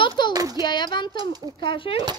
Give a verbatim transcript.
Toto ľudia, ja vám to ukážem.